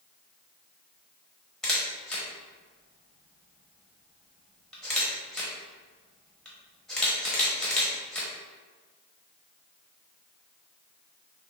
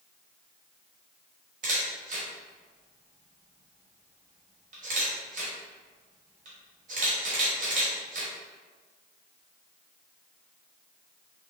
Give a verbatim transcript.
(no speech)